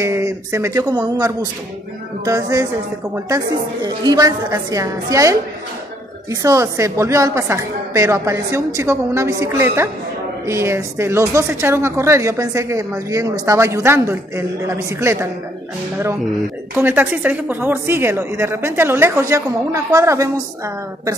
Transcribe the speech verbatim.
Eh, se metió como en un arbusto. Entonces, este, como el taxi eh, iba hacia, hacia él, hizo, se volvió al pasaje, pero apareció un chico con una bicicleta y este, los dos se echaron a correr. Yo pensé que más bien lo estaba ayudando el, el de la bicicleta, el, el ladrón. Mm. Con el taxista le dije, por favor, síguelo. Y de repente a lo lejos, ya como a una cuadra, vemos a personas